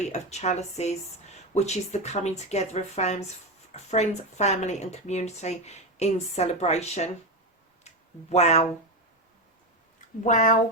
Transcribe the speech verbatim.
of Chalices, which is the coming together of friends, friends, family and community in celebration. Wow. Wow.